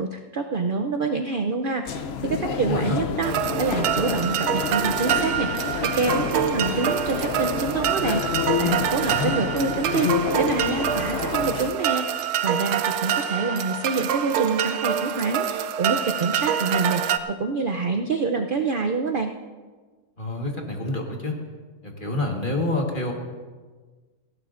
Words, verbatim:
thách rất là lớn đối với nhãn hàng luôn ha. Thì cái cách hiệu quả nhất đó đó là chủ động cập nhật thông tin chính xác nè, kèm với các bằng chứng trên các kênh chính thống đó bạn, và phối hợp với người có uy tín đi để mà lan tỏa các thông điệp đúng nè. Ngoài ra thì cũng có thể là xây dựng cái quy trình phản hồi chứng khoán để giúp cho kiểm soát tình hình nè, và cũng như là hạn chế hiểu lầm kéo dài luôn đó bạn. Ờ, cái cách này cũng được đó chứ. Kiểu kiểu là nếu, ơ, ca o